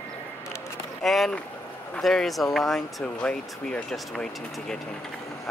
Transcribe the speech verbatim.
And there is a line to wait. We are just waiting to get in.